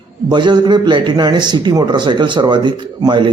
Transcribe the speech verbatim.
बजाजकडे Platina आणि city motorcycle सर्वाधिक mileage